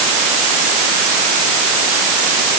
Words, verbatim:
(no speech)